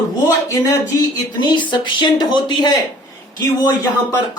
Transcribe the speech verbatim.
वो एनर्जी इतनी सफिशिएंट होती है कि वो यहां पर